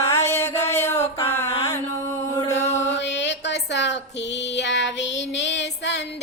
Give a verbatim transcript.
ગાય ગયો કાનુડો. એક સખી આવીને સંદેશ